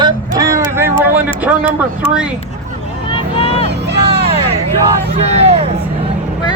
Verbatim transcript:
Two as they roll into turn number three.